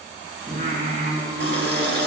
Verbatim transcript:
(no speech)